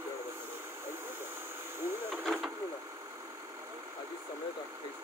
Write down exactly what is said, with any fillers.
Ayuda. Una, una. Aquí está meta.